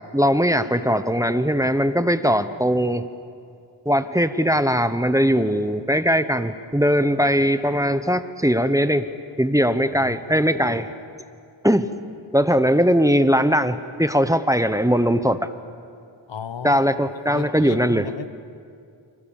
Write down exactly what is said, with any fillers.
เราไม่อยากไปจอดตรงนั้นใช่ไหมมันก็ไปจอดตรงวัดเทพธิดารามมันจะอยู่ใกล้ๆกันเดินไปประมาณสักสี่ร้อยเมตรเองนิดเดียวไม่ใกล้เอ้ยไม่ไกลแล้วแถวนั้นก็จะมีร้านดังที่เขาชอบไปกันไหนมนต์นมสดอ่ะอ๋อเจ้าแรกก็เจ้าแรกก็อยู่นั่นเลย